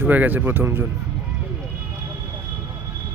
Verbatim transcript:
ঢুকে গেছে প্রথমজন।